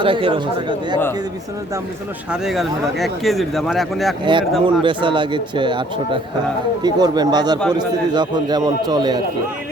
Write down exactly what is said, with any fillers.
বেচা লাগছে আটশো টাকা। কি করবেন, বাজার পরিস্থিতি যখন যেমন চলে আর কি।